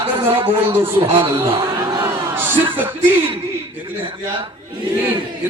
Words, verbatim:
अगर जरा बोल दो सुभान अल्लाह। सिर्फ तीन, कितने हथियार? तीन।